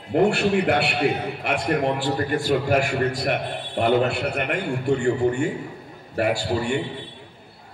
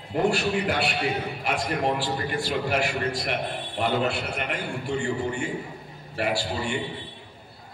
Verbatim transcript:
মৌসুমী দাসকে আজকের মঞ্চ থেকে শ্রদ্ধা, শুভেচ্ছা, ভালোবাসা জানাই। উত্তরীয় পরিয়ে, ব্যাচ পরিয়ে